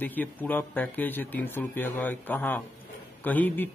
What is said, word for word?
देखिए पूरा पैकेज है तीन सौ रुपया का, कहाँ कहीं भी